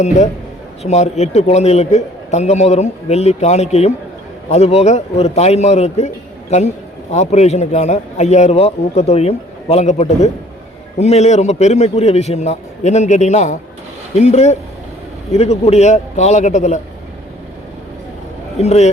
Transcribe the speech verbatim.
இந்த சுமார் எட்டு குழந்தைகளுக்கு தங்க மோதிரம் வெள்ளி காணிக்கையும் அதுபோக ஒரு தாய்மார்களுக்கு கண் ஆப்ரேஷனுக்கான ஐயாயிரம் ரூபா ஊக்கத்தொகையும் வழங்கப்பட்டது. உண்மையிலேயே ரொம்ப பெருமைக்குரிய விஷயம்னா என்னென்னு கேட்டிங்கன்னா, இன்று இருக்கக்கூடிய காலகட்டத்தில் இன்று